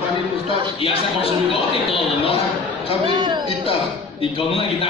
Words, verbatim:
Y hace con su bigote y todo, ¿no? Y con una guitarra.